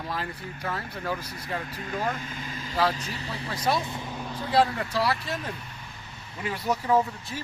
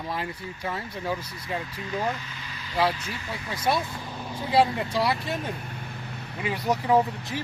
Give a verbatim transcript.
online a few times. I noticed he's got a two-door uh, Jeep like myself, so we got into talking, and when he was looking over the Jeep,